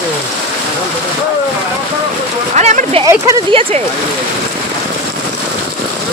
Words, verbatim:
আরে আমার এইখানে দিয়েছে